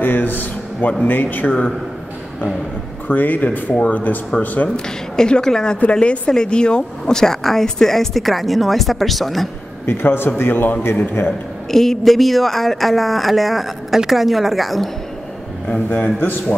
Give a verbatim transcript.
is what nature uh, created for this person. Es lo que la naturaleza le dio, o sea, a este a este cráneo, no a esta persona. Because of the elongated head. Y debido a, a la, a la, al cráneo alargado. And then this one.